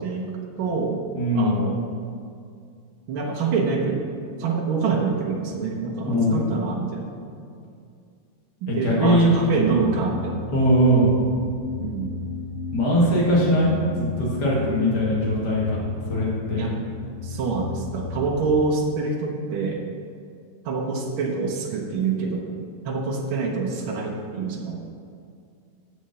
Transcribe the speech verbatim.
ていくと、うん、あのなんかカフェで動かなくなってくるんですよね。なんかもう作ったなみたいな。え、逆にカフェ飲むかみたいな。慢性化しない？ずっと疲れてるみたいな状態か、それって。いや、そうなんです。タバコを吸ってる人って、タバコ吸ってると落ち着くって言うけど、タバコ吸ってないと落ち着かないっていうじゃない。